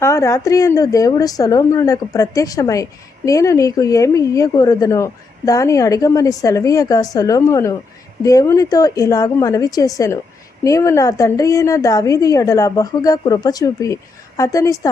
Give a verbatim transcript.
ఆ రాత్రి యందు దేవుడు సొలొమోనునకు ప్రత్యక్షమై, నేను నీకు ఏమి ఇయ్యకూడదునో దాని అడగమని సెలవీయగా, సొలొమోను దేవునితో ఇలాగ మనవి చేసెను, నీవు నా తండ్రి అయిన దావీదు ఎడల బహుగా కృప చూపి అతని